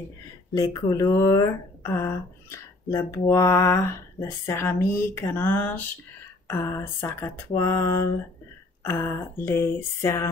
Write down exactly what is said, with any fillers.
les couleurs, euh, le bois, la céramique, canage, euh, sac à toile, euh, les céramiques.